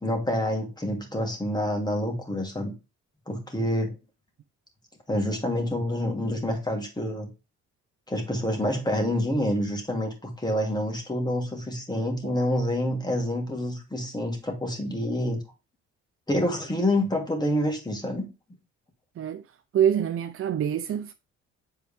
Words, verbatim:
não operar em cripto assim na, na loucura, sabe? Porque é justamente um dos, um dos mercados que, eu- que as pessoas mais perdem dinheiro, justamente porque elas não estudam o suficiente e não veem exemplos o suficiente para conseguir ter o feeling para poder investir, sabe? Né? Pois é, na minha cabeça.